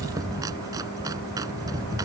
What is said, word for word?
(no speech)